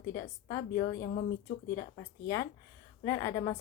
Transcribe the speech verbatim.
tidak stabil yang memicu ketidakpastian. Kemudian ada masalah